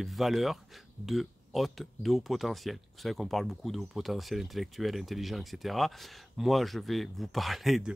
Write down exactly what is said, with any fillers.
valeurs de, haute, de haut potentiel. Vous savez qu'on parle beaucoup de haut potentiel intellectuel, intelligent, et cetera. Moi, je vais vous parler de